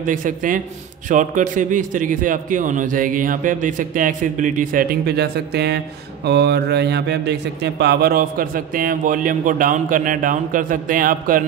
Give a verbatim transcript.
देख सकते हैं शॉर्टकट से भी इस तरीके से आपकी ऑन हो जाएगी। यहाँ पे आप देख सकते हैं एक्सेसिबिलिटी सेटिंग पे जा सकते हैं और यहाँ पे आप देख सकते हैं पावर ऑफ कर सकते हैं, वॉल्यूम को डाउन करना है डाउन कर सकते हैं, अप करना